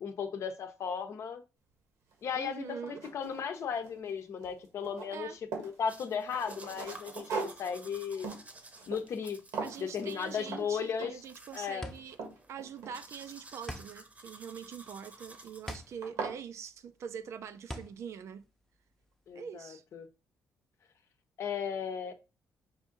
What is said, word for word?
um pouco dessa forma. E aí a vida uhum. foi ficando mais leve mesmo, né? Que pelo menos, é. tipo, tá tudo errado, mas a gente consegue nutrir determinadas gente, bolhas. A gente consegue é. ajudar quem a gente pode, né? Quem realmente importa. E eu acho que é isso, fazer trabalho de formiguinha, né? Exato. É isso. É...